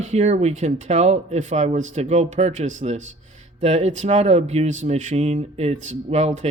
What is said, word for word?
here we can tell, if I was to go purchase this, that it's not an abused machine. It's well taken.